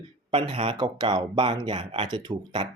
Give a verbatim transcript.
ปัญหาเก่าๆบางอย่างอาจจะถูกตัด